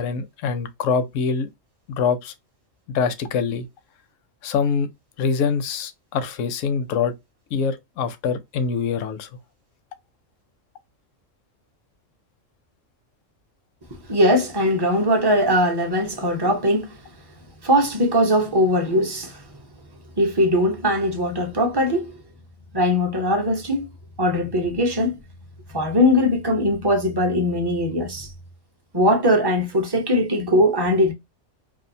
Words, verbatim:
and, and crop yield drops drastically. Some regions are facing drought year after a new year also. Yes, and groundwater uh, levels are dropping fast because of overuse. If we don't manage water properly, rainwater harvesting or drip irrigation, farming will become impossible in many areas. Water and food security go hand in